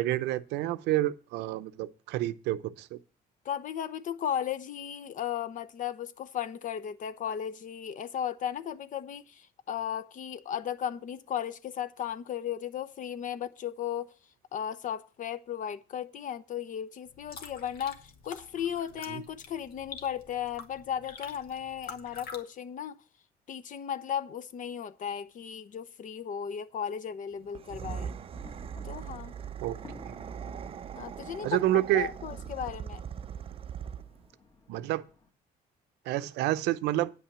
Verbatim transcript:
Guided रहते हैं या फिर अ, मतलब खरीदते हो खुद से? कभी कभी तो कॉलेज ही अ, मतलब उसको फंड कर देता है, कॉलेज ही ऐसा होता है ना कभी कभी कि अदर कंपनीज कॉलेज के साथ काम कर रही होती है तो फ्री में बच्चों को सॉफ्टवेयर प्रोवाइड करती हैं, तो ये चीज़ भी होती है। वरना कुछ फ्री होते हैं, कुछ खरीदने नहीं पड़ते हैं, बट ज़्यादातर हमें हमारा कोचिंग ना, टीचिंग मतलब उसमें ही होता है कि जो फ्री हो या कॉलेज अवेलेबल करवाए। तो हाँ। ओके। हाँ, तुझे नहीं अच्छा तुम पता लोग के, अपने कोर्स के बारे में? मतलब एज एज सच मतलब